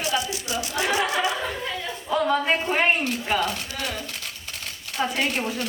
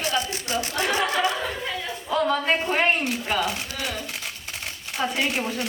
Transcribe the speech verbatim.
같았어. 어 맞네 고양이니까. 응. 다 재밌게 보셨나요?